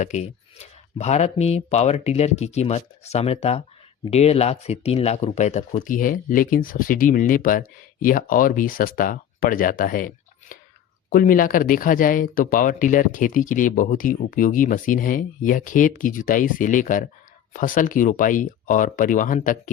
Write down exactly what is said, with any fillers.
सके। भारत में power tiller की कीमत सामान्यतः डेढ़ लाख से तीन लाख रुपए तक होती है, लेकिन सब्सिडी मिलने पर यह और भी सस्ता पड़ जाता है। कुल मिलाकर देखा जाए तो पावर टिलर खेती के लिए बहुत ही उपयोगी मशीन है। यह खेत की जुताई से लेकर फसल की रोपाई और परिवहन तक